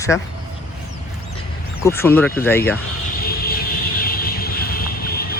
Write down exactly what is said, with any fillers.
আচ্ছা, খুব সুন্দর একটা জায়গা।